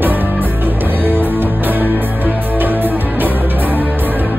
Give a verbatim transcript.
(no speech)